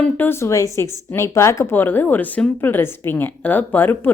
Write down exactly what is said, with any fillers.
Welcome to சுவை six. இன்னைக்கு பார்க்க போகிறது ஒரு சிம்பிள் ரெசிபிங்க, அதாவது பருப்பு